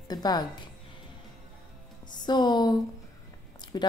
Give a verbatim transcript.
the bag. So without